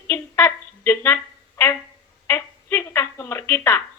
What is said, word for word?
in touch dengan existing customer kita.